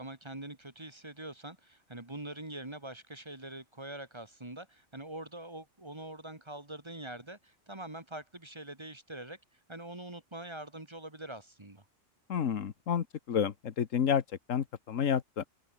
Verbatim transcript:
Ama kendini kötü hissediyorsan hani bunların yerine başka şeyleri koyarak aslında hani orada o, onu oradan kaldırdığın yerde tamamen farklı bir şeyle değiştirerek hani onu unutmana yardımcı olabilir aslında. Hımm, mantıklı. Ya, dediğin gerçekten kafama yattı.